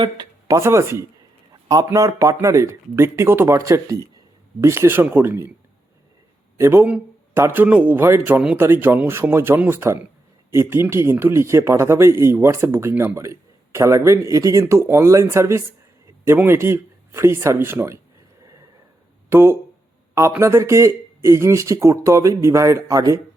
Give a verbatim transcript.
পাশাপাশি আপনার পার্টনারের ব্যক্তিগত বার্থ চার্টটি বিশ্লেষণ করে নিন এবং তার জন্য উভয়ের জন্ম তারিখ, জন্ম সময়, জন্মস্থান এই তিনটি কিন্তু লিখে পাঠাতে হবে এই হোয়াটসঅ্যাপ বুকিং নাম্বারে। খেয়াল রাখবেন এটি কিন্তু অনলাইন সার্ভিস এবং এটি ফ্রি সার্ভিস নয়। তো আপনাদেরকে এই জিনিসটি করতে হবে বিবাহের আগে।